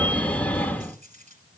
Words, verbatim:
(no speech)